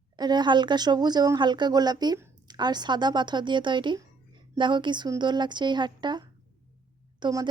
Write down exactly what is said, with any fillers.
এটা হালকা সবুজ এবং হালকা গোলাপি আর সাদা পাথর দিয়ে তৈরি। দেখো কি সুন্দর লাগছে এই হারটা। তোমাদের